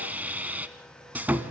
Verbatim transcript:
(no speech)